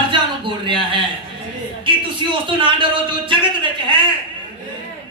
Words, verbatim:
ਨੂੰ ਬੋਲ ਰਿਹਾ ਹੈ ਕਿ ਤੁਸੀਂ ਉਸ ਤੋਂ ਨਾ ਡਰੋ ਜੋ ਜਗਤ ਵਿੱਚ ਹੈ।